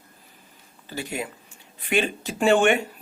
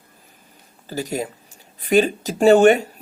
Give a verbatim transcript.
तो देखिए फिर कितने हुए,